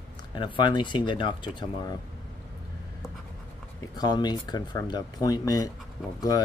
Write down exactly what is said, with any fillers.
And I'm finally seeing the doctor tomorrow. He called me, confirmed the appointment. We're good.